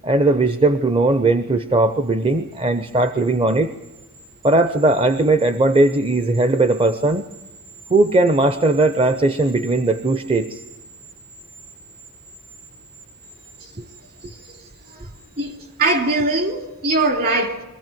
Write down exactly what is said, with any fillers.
and the wisdom to know when to stop building and start living on it. Perhaps the ultimate advantage is held by the person who can master the transition between the two states. I believe you're right.